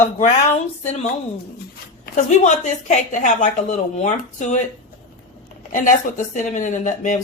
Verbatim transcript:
of ground cinnamon. Because we want this cake to have like a little warmth to it. And that's what the cinnamon and the nutmeg